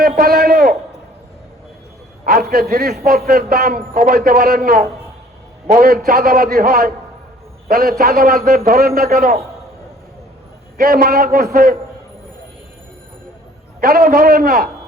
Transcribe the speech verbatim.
পালাইলো আজকে জিনিসপত্রের দাম কমাইতে পারেন না, বলেন চাঁদাবাজি হয়, তাহলে চাঁদাবাজদের ধরেন না কেন? কে মানা করছে? কেন ধরেন না?